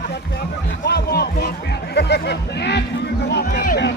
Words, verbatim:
แปดแปดว่าบอกแปดแปด